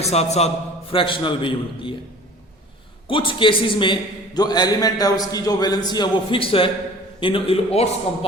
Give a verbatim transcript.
साथ साथ फ्रैक्शनल भी मिलती है। कुछ केसेस में जो एलिमेंट है उसकी जो वैलेंसी है वो फिक्स है। इन ऑड्स कंपाउंड